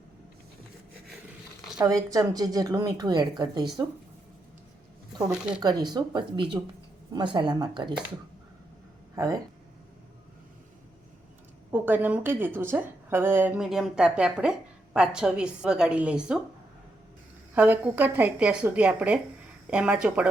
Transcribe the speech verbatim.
હવે એક ચમચી જેટલું મીઠું એડ કરી દઈશું. થોડુંક એ કરીશું, પછી બીજું મસાલામાં કરીશું. હવે કુકરને મૂકી દીધું છે. હવે મીડિયમ તાપે આપણે પાંચ છ વીસ વગાડી લઈશું. હવે કુકર થાય ત્યાં સુધી આપણે એમાં ચોપડો